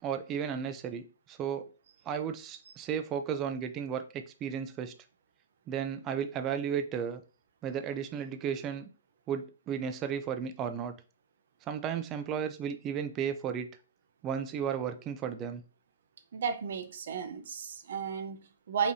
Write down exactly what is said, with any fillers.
or even unnecessary. So I would s- say focus on getting work experience first. Then I will evaluate uh, whether additional education would be necessary for me or not. Sometimes employers will even pay for it once you are working for them. That makes sense. And why